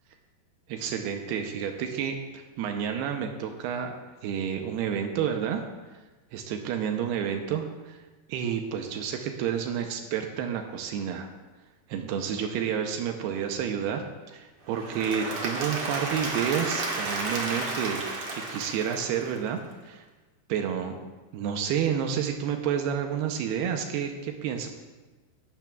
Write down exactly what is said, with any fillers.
Excelente. Fíjate que mañana me toca eh, un evento, ¿verdad? Estoy planeando un evento y pues yo sé que tú eres una experta en la cocina. Entonces yo quería ver si me podías ayudar porque tengo un par de ideas para un menú que, que quisiera hacer, ¿verdad? Pero no sé, no sé si tú me puedes dar algunas ideas. ¿Qué, qué piensas?